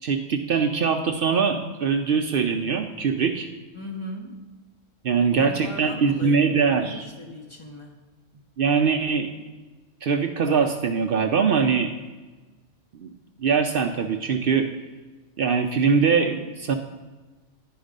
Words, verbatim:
çektikten iki hafta sonra öldüğü söyleniyor Kubrick. Hı hı. Yani gerçekten Sonradan dolayı izlemeye mı? Günah değer. işlediği için mi? Yani trafik kazası deniyor galiba ama hani yersen tabii çünkü yani filmde